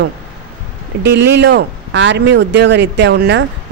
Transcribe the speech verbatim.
ఢిల్లీలో ఆర్మీ ఉద్యోగరీత్యా ఉన్న